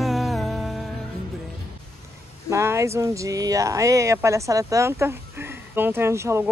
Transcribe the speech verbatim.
Mais um dia. Aí, a palhaçada tanta. Ontem a gente alugou